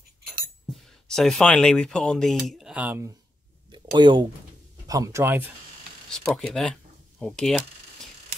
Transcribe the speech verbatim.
So finally we put on the um, oil pump drive sprocket there, or gear.